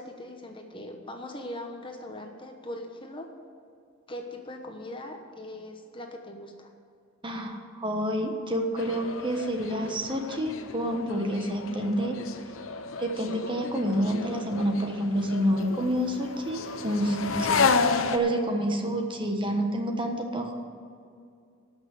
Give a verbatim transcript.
ti te dicen de que vamos a ir a un restaurante, tú elígelo, qué tipo de comida es la que te gusta. Hoy yo creo que sería sushi o hamburguesa, depende, depende que haya comido durante la semana. Por ejemplo, si no he comido sushi, un sushi. Pero si comí sushi y ya no tengo tanto antojo,